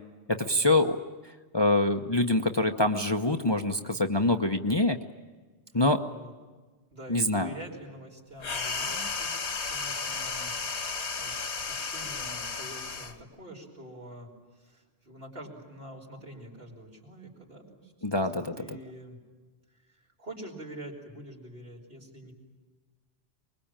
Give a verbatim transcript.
Это все людям, которые там живут, можно сказать, намного виднее. Но Ну да, не и знаю. доверять ли новостям или нет, тут, конечно, ощущение остается такое, что на кажд на усмотрение каждого человека, да. То есть Да, если да-да-да-да-да. ты хочешь доверять, ты будешь доверять, если не